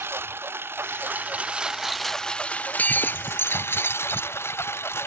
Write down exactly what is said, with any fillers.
(no speech)